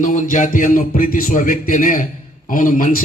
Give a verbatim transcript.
ಒಂದು ಜಾತಿಯನ್ನು ಪ್ರೀತಿಸುವ ವ್ಯಕ್ತಿಯೇ ಅವನು ಮನುಷ್ಯ.